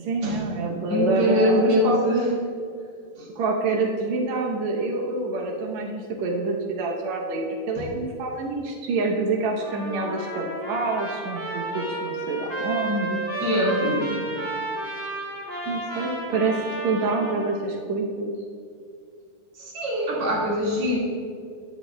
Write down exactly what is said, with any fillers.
Sim, não, é uma Independentemente de qualquer atividade. Eu, eu agora estou mais nesta coisa de atividades ao ar livre, que ele é que me fala nisto, e às vezes aquelas caminhadas que ele faz, uns percursos não sei de onde, Sim. e não sei, parece saudável essas coisas. Sim, há há coisas giras.